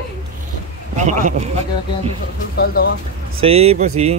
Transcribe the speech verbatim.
Sí, pues sí.